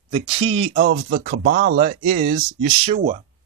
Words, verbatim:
the key of the Kabbalah is Yeshua.